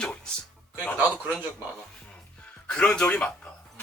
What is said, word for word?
적은 있어. 그러니까 어. 나도 그런 적 많아. 음. 그런 적이 많다. 음.